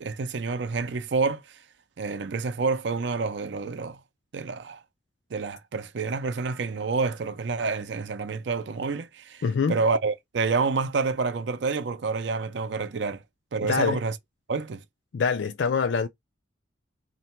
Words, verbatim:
este señor Henry Ford, eh, la empresa Ford fue uno de los, de los, de los, de las, de las pers- primeras personas que innovó esto, lo que es la- el ensamblamiento de automóviles. Ujú. Pero vale, te llamo más tarde para contarte de ello porque ahora ya me tengo que retirar. Pero esa Dale, conversación, ¿oíste? dale, estamos hablando.